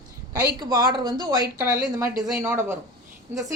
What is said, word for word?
கைக்கு பார்டர் வந்து ஒயிட் கலரில் இந்த மாதிரி டிசைனோடு வரும். இந்த